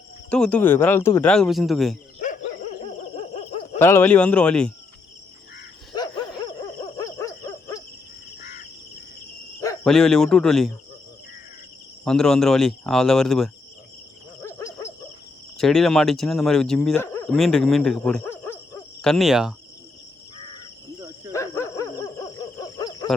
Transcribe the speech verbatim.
தூக்கு தூக்கு பரவாயில்ல தூக்கு ட்ராக் பிடிச்சின்னு தூக்கு பரவாயில்ல வலி வந்துடும் வலி வலி வலி விட்டு விட்டு வலி வந்துடும் வந்துடும் வலி அவ்வளோ வருது பார் செடியில் மாட்டிச்சுன்னா இந்த மாதிரி ஜிம்பி தான் மீன் இருக்குது மீன் இருக்குது போடு கண்ணியா